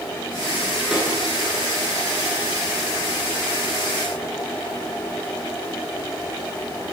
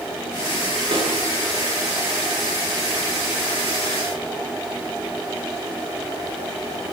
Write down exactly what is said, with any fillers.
(no speech)